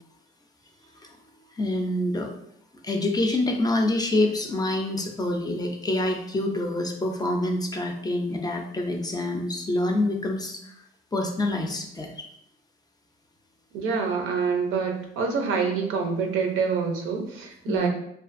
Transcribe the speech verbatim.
And uh, education technology shapes minds early, like A I tutors, performance tracking, adaptive exams. Learning becomes personalized there. Yeah, and but also highly competitive also. like